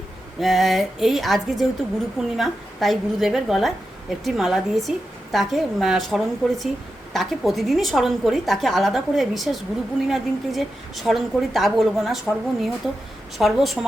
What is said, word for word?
এই আজকে যেহেতু গুরু পূর্ণিমা, তাই গুরুদেবের গলায় একটি মালা দিয়েছি। তাকে স্মরণ করেছি, তাকে প্রতিদিনই স্মরণ করি, তাকে আলাদা করে বিশেষ গুরু পূর্ণিমার দিনকে যে স্মরণ করি তা বলবো না। সর্বনিহত সর্বসময়